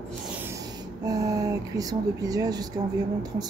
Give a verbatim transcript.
Euh, cuisson de pizza jusqu'à environ trente